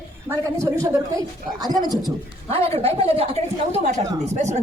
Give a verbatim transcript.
మనకు అన్ని సొల్యూషన్ దొరికితే అధిగమించవచ్చు. ఆమె అక్కడ భయపడలేదు, అక్కడి నుంచి నవ్వుతూ మాట్లాడుతుంది. స్పేస్